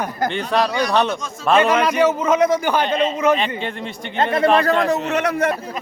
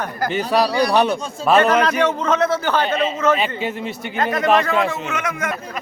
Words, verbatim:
বেসার ওই ভালো ভালো আছে উপর হলে যদি হয় তাহলে উপর হচ্ছে এক কেজি মিষ্টি কিনে দাও